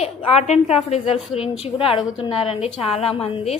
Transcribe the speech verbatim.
Art and craft results గురించి కూడా అడుగుతున్నారండి చాలామంది.